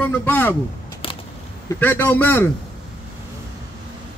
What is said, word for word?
from the Bible. But that don't matter.